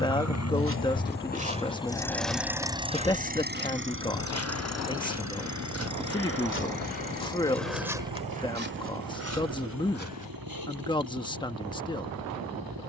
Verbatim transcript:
bag of gold dust into Desmond's hand, the best that candy got. Tasty though. Pretty brutal. Thrills. Damned cost. Gods of moving and gods of standing still.